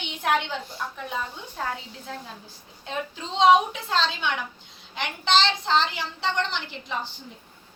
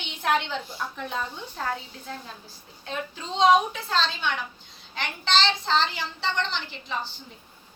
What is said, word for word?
ఈ శారీ వరకు అక్కడ లాగు శారీ డిజైన్ కనిపిస్తుంది through out sari madam. Entire sari అంతా కూడా మనకి ఇట్లా వస్తుంది.